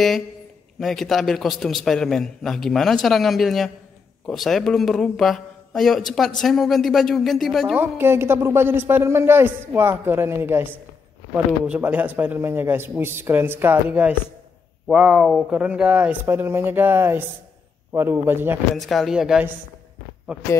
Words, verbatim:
Nah, kita ambil kostum Spider-Man. Nah, gimana cara ngambilnya? Kok saya belum berubah? Ayo cepat, saya mau ganti baju, ganti baju. Oke, kita berubah jadi Spider-Man, guys. Wah, keren ini, guys. Waduh, coba lihat Spider-Man-nya, guys. Wih, keren sekali, guys. Wow, keren, guys. Spider-Man-nya, guys. Waduh, bajunya keren sekali ya, guys. Oke.